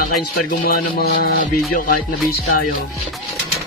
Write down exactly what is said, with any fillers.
Nakaka-inspire gumawa ng mga video kahit na busy tayo.